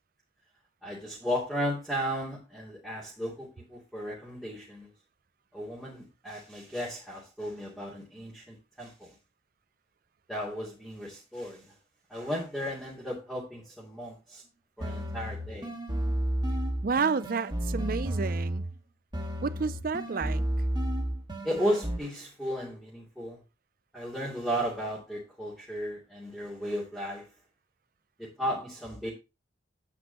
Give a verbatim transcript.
I just walked around town and asked local people for recommendations. A woman at my guest house told me about an ancient temple that was being restored. I went there and ended up helping some monks for an entire day. Wow, that's amazing. What was that like? It was peaceful and meaningful. I learned a lot about their culture and their way of life. They taught me some big